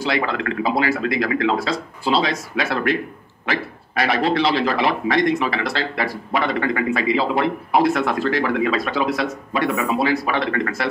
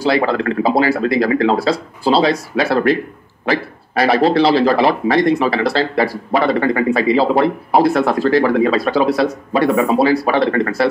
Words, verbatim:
like what are the different, different components, everything we have till now discussed. So now guys, let's have a break, right? And I hope till now you enjoyed a lot. Many things now you can understand. That's what are the different different inside area of the body, how the cells are situated, what is the nearby structure of the cells, what is the blood components, what are the different different cells.